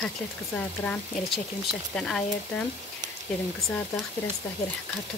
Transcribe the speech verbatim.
Kotlet kızardıram. Elə çəkilmiş ətdən ayırdım. Dedim qızardaq. Biraz da belə kartof